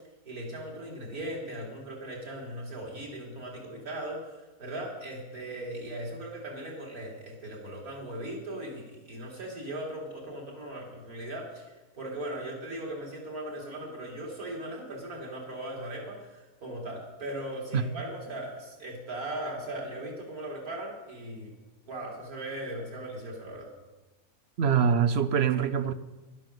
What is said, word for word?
y le echan otros ingredientes, algunos creo que le echan una cebollita y un tomatico picado, ¿verdad? Este, y a eso creo que también le, le, este, le colocan huevito y, y no sé si lleva otro, otro montón de realidad, porque bueno, yo te digo que me siento más venezolano, pero yo soy una de las personas que no ha probado esa arepa como tal, pero sin embargo, o sea, está, o sea, yo he visto cómo la preparan y wow, eso se ve demasiado delicioso, la verdad. Ah, súper Enrique,